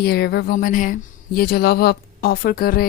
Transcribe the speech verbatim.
ये river woman है, ये जो लव ऑफर कर रहे